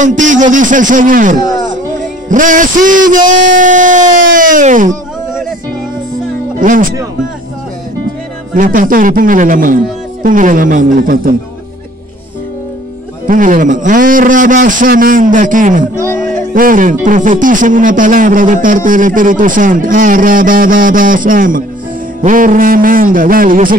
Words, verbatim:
contigo, dice el Señor. ¡Recibe! La unción. Los pastores, póngale la mano. Póngale la mano, los pastores. Póngale la mano. Ahora vas a mandar aquí. Oren, profeticen una palabra de parte del Espíritu Santo. Ahora va, va, va, sama. Ahora manda. Dale, yo sé